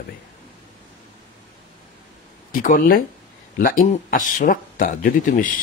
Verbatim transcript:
যাবে। কি করলে? লা ইন আশরাকতা, যদি তুমি